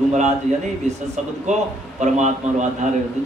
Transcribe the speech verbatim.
महाराज यानी विश्व शब्द को परमात्मा और आधार